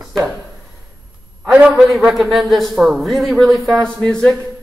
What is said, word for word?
step. I don't really recommend this for really, really fast music.